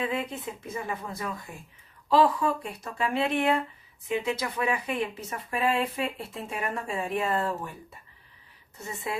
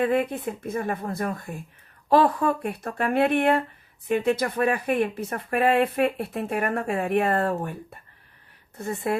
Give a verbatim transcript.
de X, el piso es la función G. Ojo que esto cambiaría, si el techo fuera G y el piso fuera F, este integrando quedaría dado vuelta. Entonces es